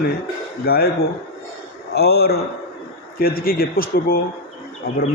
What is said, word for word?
ने गाय को और केतकी के पुष्प को और